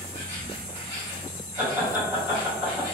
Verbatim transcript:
(no speech)